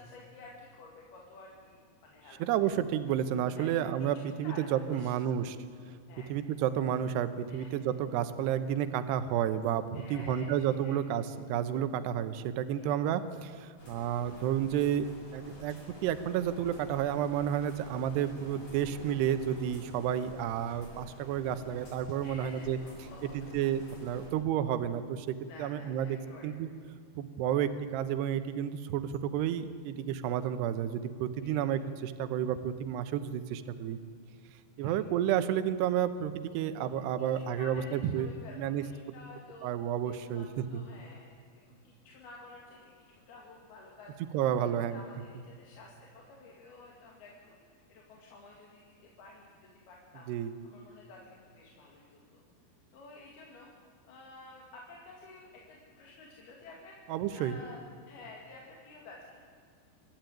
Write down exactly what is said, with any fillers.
সেটা অবশ্য ঠিক বলেছেন। আসলে আমরা পৃথিবীতে যত মানুষ, পৃথিবীতে যত মানুষ আর পৃথিবীতে যত গাছপালা একদিনে কাটা হয় বা প্রতি ঘন্টায় যতগুলো গাছ গাছগুলো কাটা হয় সেটা কিন্তু আমরা আ ধরুন যে এক এক প্রতি এক ঘন্টায় যতগুলো কাটা হয় আমার মনে হয় না যে আমাদের পুরো দেশ মিলে যদি সবাই আ পাঁচ টা করে গাছ লাগায় তারপরেও মনে হয় না যে এটিতে আপনার তবুও হবে না। তো সেক্ষেত্রে আমি আমরা দেখছি কিন্তু খুব বড় একটি কাজ এবং এটি কিন্তু ছোট, ছোট করেই এটিকে সমাধান করা যায়। যদি প্রতিদিন আমরা একটু চেষ্টা করি বা প্রতি মাসেও যদি চেষ্টা করি। এভাবে করলে আসলে কিন্তু আমরা প্রকৃতিকে আবা আবার আগের অবস্থায় ফিরে ম্যানেজ করতে, করতে পারবো অবশ্যই। কিছু করা ভালো, হ্যাঁ। জি। অবশ্যই।